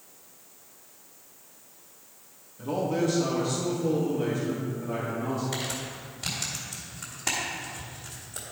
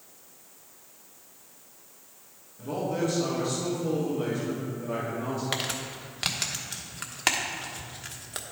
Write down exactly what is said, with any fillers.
And all this I was so full of elation that I could not